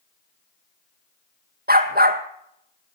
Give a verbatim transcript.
(no speech)